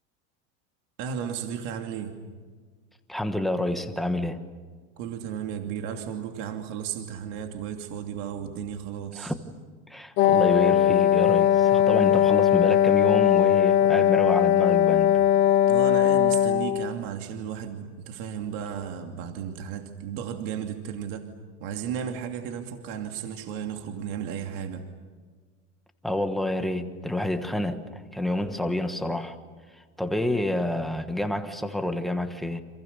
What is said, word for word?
أهلا يا صديقي، عامل إيه؟ الحمد لله يا ريس، انت عامل ايه؟ كله تمام يا كبير، ألف مبروك يا عم، خلصت امتحانات وبقيت فاضي بقى والدنيا خلاص. الله يبارك فيك يا ريس. طبعا انت مخلص من بقالك كام يوم وايه وقاعد مروق على دماغك بقى انت. اه أنا قاعد مستنيك يا عم علشان الواحد أنت فاهم بقى بعد الامتحانات الضغط جامد الترم ده، وعايزين نعمل حاجة كده نفك عن نفسنا شوية، نخرج نعمل أي حاجة. اه والله يا ريت الواحد اتخنق، كان يومين صعبين الصراحة. طب ايه، آه، جاي معاك في السفر ولا جاي معاك في ايه؟